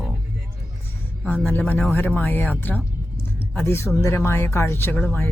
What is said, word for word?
നല്ല മനോഹരമായ യാത്ര, അതിസുന്ദരമായ കാഴ്ചകളുമായി